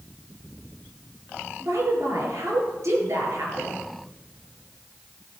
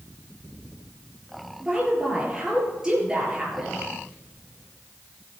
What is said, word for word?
By the by, how did that happen?